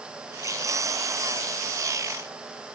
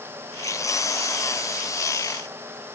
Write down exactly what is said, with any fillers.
(no speech)